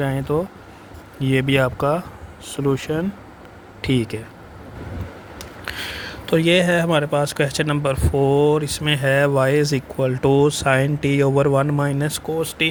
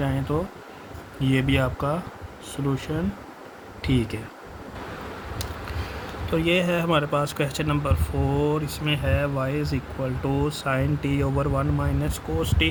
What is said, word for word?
चाहें तो ये भी आपका सॉल्यूशन ठीक है। तो ये है हमारे पास क्वेश्चन नंबर फोर। इसमें है y is equal to sign T over one minus cos t.